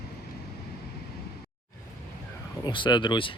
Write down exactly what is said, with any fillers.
Усе, друзі.